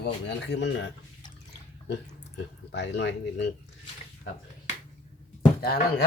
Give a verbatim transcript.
บอกอย่างนั้นคือมันน่ะไปหน่อยนิดนึงครับจานนั้นครับ